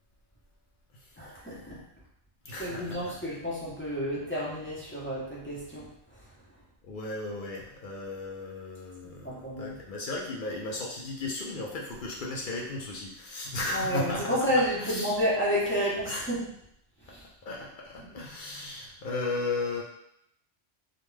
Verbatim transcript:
Je te comprends parce que je pense qu'on peut terminer sur euh, ta question. Ouais, ouais, ouais. Euh... Bah, c'est vrai qu'il m'a sorti dix questions, mais en fait, il faut que je connaisse les réponses aussi. Ah ouais, c'est pour ça que j'ai demandé avec les réponses. euh...